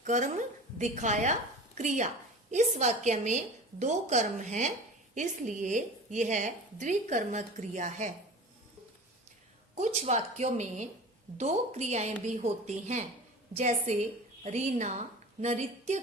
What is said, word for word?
कर्म दिखाया क्रिया। इस वाक्य में दो कर्म हैं, इसलिए यह द्विकर्मक क्रिया है। कुछ वाक्यों में दो क्रियाएं भी होती हैं, जैसे रीना नृत्य